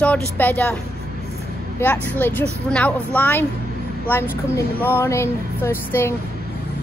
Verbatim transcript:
So just better. We actually just run out of lime. Lime's coming in the morning, first thing.